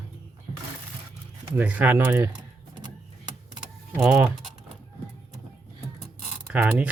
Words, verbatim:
เลยขาหน่อยอ๋อขานี้